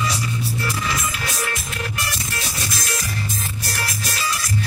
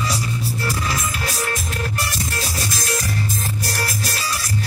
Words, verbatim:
(no speech)